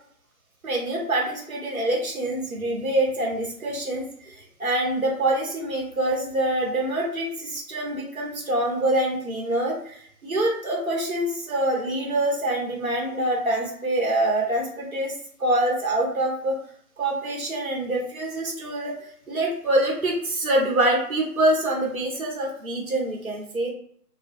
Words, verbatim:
When youth participate in elections, debates, and discussions, and the policymakers, the democratic system becomes stronger and cleaner. Youth uh, questions uh, leaders and demand uh, transpa- uh, transparent calls out of uh, cooperation and refuses to let politics uh, divide peoples on the basis of region, we can say.